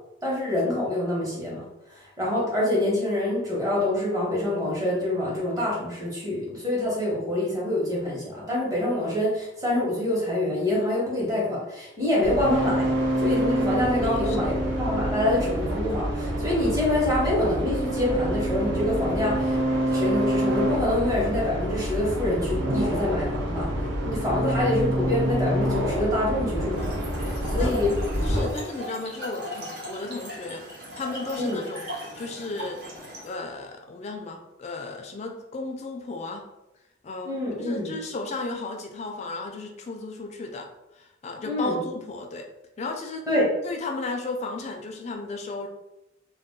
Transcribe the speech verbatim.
但是人口没有那么些嘛。然后，而且年轻人主要都是往北上广深，就是往这种大城市去，所以他才有活力，才会有接盘侠。但是北上广深三十五岁又裁员，银行又不给你贷款，你也没办法买，所以那个房价太高，你又买不好买，大家就只能租房。所以你接盘侠没有能力去接盘的时候，你这个房价谁能支撑？不可能永远是在百分之十的富人去一直在买房吧？你房子还得是普遍在百分之九十的大众去住。所以是，但是你知道吗？就是我我的同学，他们都是那种。就是呃，我们叫什么呃，什么公租婆啊，呃，嗯、就是就是手上有好几套房，然后就是出租出去的，啊、呃，就包租婆、嗯、对。然后其实对对于他们来说，房产就是他们的收